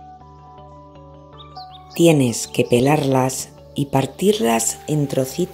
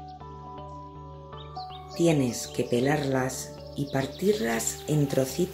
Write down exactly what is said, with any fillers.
Tienes que pelarlas y partirlas en trocitos